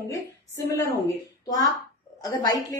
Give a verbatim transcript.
होंगे सिमिलर होंगे। तो आप अगर व्हाइट